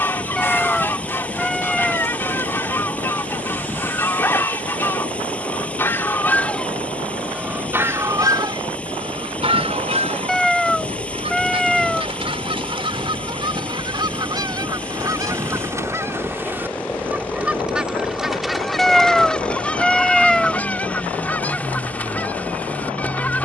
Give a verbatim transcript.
(no speech)